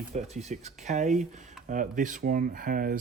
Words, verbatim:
thirty-six K. Uh, this one has